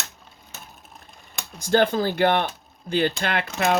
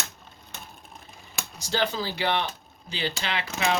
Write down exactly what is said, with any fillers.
It's definitely got the attack power.